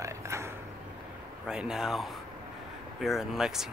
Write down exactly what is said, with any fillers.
Right now, we are in Lexington.